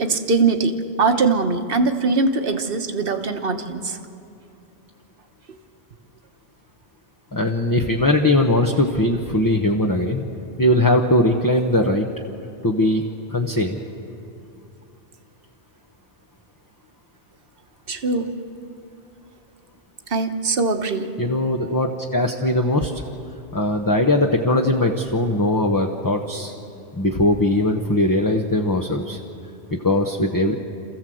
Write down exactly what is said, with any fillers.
its dignity, autonomy, and the freedom to exist without an audience. And if humanity even wants to feel fully human again, we will have to reclaim the right to be unseen. True. I so agree. You know th- what scares me the most? Uh, the idea that technology might soon know our thoughts before we even fully realize them ourselves. Because with every,